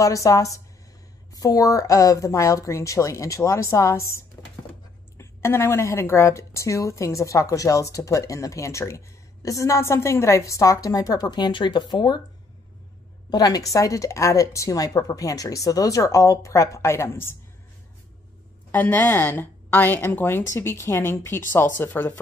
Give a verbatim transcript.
enchilada sauce, four of the mild green chili enchilada sauce, and then I went ahead and grabbed two things of taco shells to put in the pantry. This is not something that I've stocked in my prepper pantry before, but I'm excited to add it to my prepper pantry. So those are all prep items. And then I am going to be canning peach salsa for the